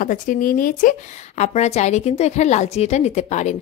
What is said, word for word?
সাদা চিনি নিয়ে নিয়েছি। আপনারা চাইলে কিন্তু এখানে লাল চিনিটা নিতে পারেন।